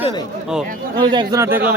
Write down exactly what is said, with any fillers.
ও একজন আর দেখলাম